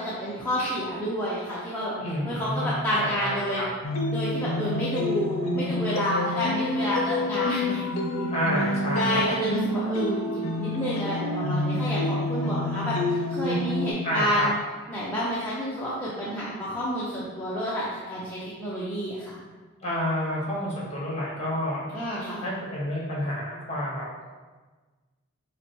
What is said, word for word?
แต่เป็นข้อเสียด้วยค่ะที่ว่าแบบเออเขาก็แบบตามงานโดยโดยที่แบบเออไม่ดูไม่ดูเวลาได้ไม่ดูเวลาเลิกงาน อาใช่ ได้ก็เลยรู้สึกว่าเออนิดหนึ่งอะไรประมาณนี้ค่ะอยากขอบคุณหมวกนะคะแบบเคยมีเหตุอาการณ์ไหนบ้างไหมคะที่รู้สึกว่าเกิดปัญหาเพราะข้อมูลส่วนตัวรั่วไหลจากการใช้เทคโนโลยีอะค่ะอ่าข้อมูลส่วนตัวรั่วไหลก็อาค่ะน่าจะเป็นเรื่องปัญหาความแบบ